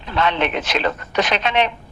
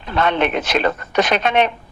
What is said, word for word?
ভাল লেগেছিল। তো সেখানে